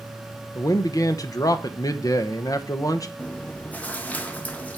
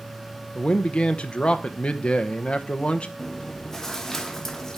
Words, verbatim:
The wind began to drop at midday, and after lunch